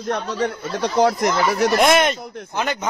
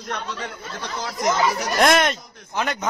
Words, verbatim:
আপনাদের এটা তো করছে, অনেক